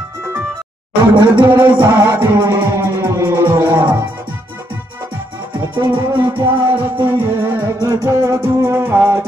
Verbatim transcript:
तुम प्यार तुझे गजो दुआ